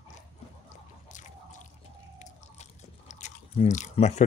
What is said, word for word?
Hmm, mustard